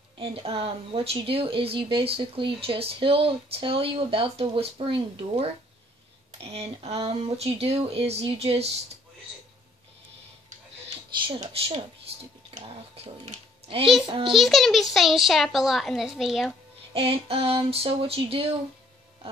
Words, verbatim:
And um, what you do is you basically just, he'll tell you about the Whispering Door. And um, what you do is you just, shut up, shut up, you stupid guy, I'll kill you. And, he's um, he's gonna be saying shut up a lot in this video. And um, so what you do